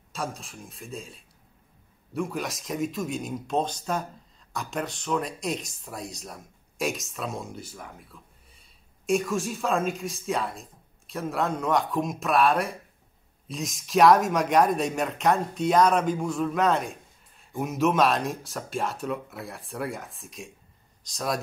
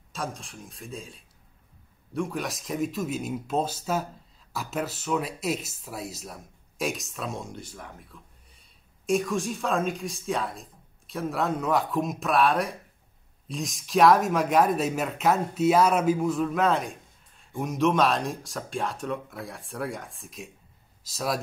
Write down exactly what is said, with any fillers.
tanto sono infedele. Dunque la schiavitù viene imposta a persone extra Islam, extra mondo islamico. E così faranno i cristiani, che andranno a comprare gli schiavi magari dai mercanti arabi musulmani. Un domani, sappiatelo ragazze e ragazzi, che sarà